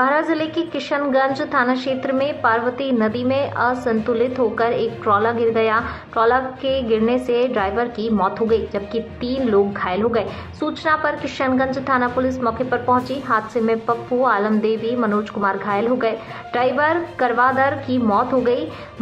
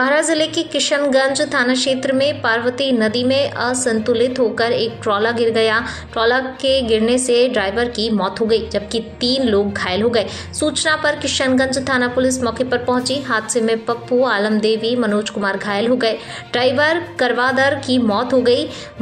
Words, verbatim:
आरा जिले के किशनगंज थाना क्षेत्र में पार्वती नदी में असंतुलित होकर एक ट्रॉला गिर गया। ट्रॉला के गिरने से ड्राइवर की मौत हो गई, जबकि तीन लोग घायल हो गए। सूचना पर किशनगंज थाना पुलिस मौके पर पहुंची। हादसे में पप्पू, आलम देवी, मनोज कुमार घायल हो गए। ड्राइवर करवादर की मौत हो गई।